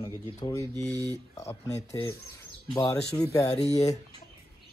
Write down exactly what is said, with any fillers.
जी थोड़ी जी अपने इत्थे बारिश भी पै रही है